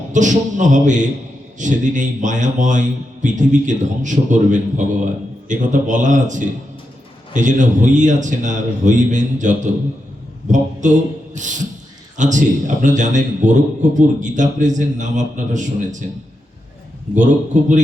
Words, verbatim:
আত্মশূন্য হবে, সেদিন এই মায়াময় পৃথিবীকে ধ্বংস করবেন ভগবান। একথা বলা আছে। এই জন্য হইয়াছেন আর হইবেন যত ভক্ত আছে। আপনারা জানেন গোরক্ষপুর গীতা প্রেসের নাম আপনারা শুনেছেন। গোরক্ষপুরে